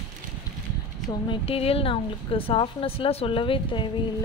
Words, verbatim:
So material நான் உங்களுக்கு சாஃப்ட்னஸ்லாம் சொல்லவே தேவையில்லை.